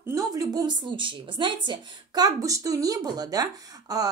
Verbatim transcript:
но в любом случае, вы знаете, как бы что ни было, да,